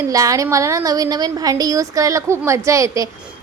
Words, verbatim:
आणि मला ना नवीन नवीन भांडी यूज करायला खूप मजा येते.